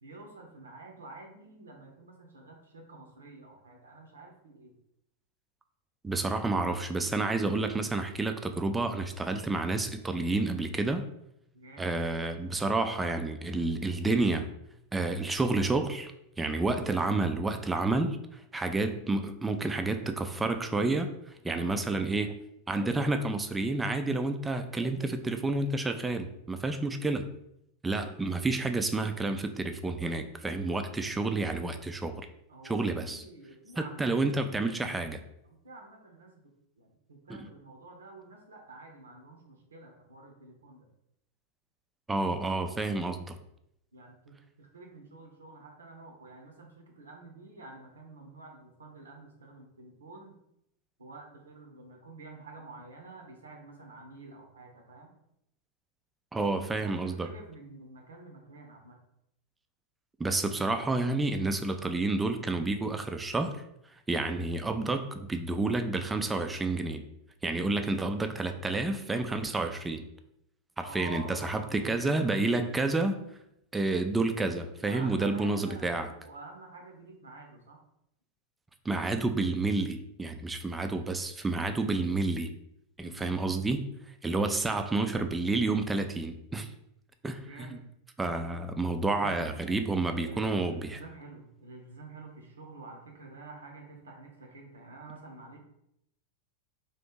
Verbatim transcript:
بيوصل في ميعاده عادي لما يكون مثلا شغال في شركه مصريه او حاجه، انا مش عارف في ايه. بصراحة ما اعرفش، بس انا عايز اقول لك مثلا، احكي لك تجربة. انا اشتغلت مع ناس ايطاليين قبل كده. جامد. آه، بصراحة يعني ال- الدنيا، آه، الشغل شغل. يعني وقت العمل وقت العمل. حاجات م- ممكن حاجات تكفرك شوية. يعني مثلا ايه، عندنا احنا كمصريين عادي لو انت كلمت في التليفون وانت شغال ما فيهاش مشكلة. لا، ما فيش حاجة اسمها كلام في التليفون هناك، فاهم؟ وقت الشغل يعني وقت شغل. هو شغل بس. في في حتى لو انت عامه، ما بتعملش حاجة. في عامه الناس بت يعني بتهتم بالموضوع ده، والناس لا عادي ما عندهمش مشكله في حوار التليفون ده. اه اه، فاهم قصدك. يعني بت- بتختلف من شغل لشغل. حتى انا هو يعني مثلا في شركه الامن دي، يعني مكان ممنوع لفرد الامن يستخدم التليفون في وقت غير لما يكون بيعمل حاجه معينه، بيساعد مثلا عميل او حاجه، فاهم؟ اه، فاهم قصدك. فبتختلف من من مكان لمكان عامه. بس بصراحة يعني الناس الإيطاليين دول كانوا بيجوا آخر الشهر. يعني قبضك بيديهولك بالخمسة وعشرين جنيه. يعني يقول لك أنت قبضك تلات آلاف، فاهم؟ خمسة وعشرين. حرفيا أنت اه سحبت كذا باقي لك كذا. آه، دول كذا، فاهم؟ وده واهم البونص حاجه بتاعك. واهم حاجه بيجي في ميعاده، صح؟ ميعاده بالملي، يعني مش في ميعاده بس، في ميعاده بالملي. يعني فاهم قصدي؟ اللي هو الساعة اتناشر بالليل يوم تلاتين. جامد. فموضوع لا غريب، هما بيكونوا بيح... الالتزام حلو، الالتزام حلو في الشغل، وعلى فكره ده حاجه تفتح نفسك انت. يعني انا مثلا معلش